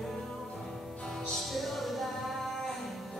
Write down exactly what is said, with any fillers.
still alive.